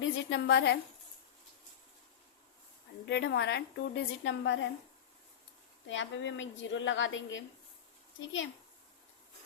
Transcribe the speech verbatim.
Digit number है, hundred हमारा two digit number है, तो यहाँ पे भी हम एक जीरो लगा देंगे। ठीक है,